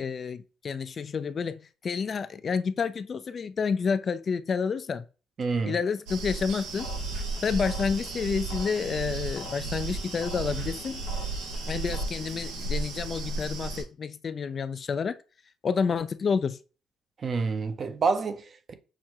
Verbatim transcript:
Eee, genelde şey şey oluyor böyle teline yani gitar kötü olsa bile bir tane güzel kaliteli tel alırsan Hımm. ileride sıkıntı yaşamazsın. Tabii başlangıç seviyesinde, eee, başlangıç gitarı da alabilirsin. Ben biraz kendimi deneyeceğim. O gitarı mahvetmek istemiyorum yanlış çalarak. O da mantıklı olur. Hımm. Pe bazı pe